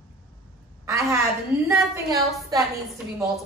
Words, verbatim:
I have nothing else that needs to be multiplied.